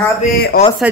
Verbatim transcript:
यहाँ पे और